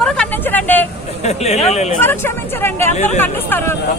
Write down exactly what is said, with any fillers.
ఖండించరండి, ఎవరు క్షమించరండి, అందరూ ఖండిస్తారు.